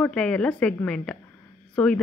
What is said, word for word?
ಲೇಯರ್ಲ segment. So